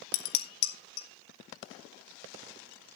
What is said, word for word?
(no speech)